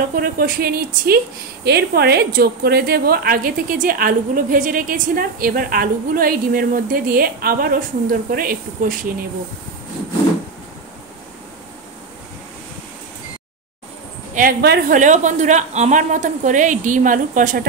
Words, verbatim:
করে কষিয়ে নিচ্ছি। এরপরে যোগ করে দেব আগে থেকে যে আলুগুলো ভেজে রেখেছিলাম। এবার আলুগুলো এই ডিমের মধ্যে দিয়ে আবারও সুন্দর করে একটু কষিয়ে নেব। একবার হলেও বন্ধুরা আমার মতন করে এই ডিম আলুর কষাটা